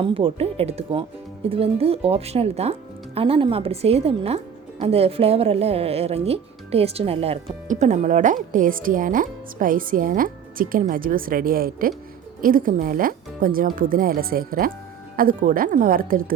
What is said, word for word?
தம் போட்டு எடுத்துக்குவோம். இது வந்து ஆப்ஷனல் தான், ஆனால் நம்ம அப்படி செய்தோம்னா அந்த ஃப்ளேவரெல்லாம் இறங்கி டேஸ்ட்டு நல்லாயிருக்கும். இப்போ நம்மளோட டேஸ்டியான ஸ்பைசியான சிக்கன் மஜ்பூஸ் ரெடி ஆகிட்டு, இதுக்கு மேலே கொஞ்சமாக புதினா இலை சேர்க்குறேன். அது கூட நம்ம வறுத்தெடுத்து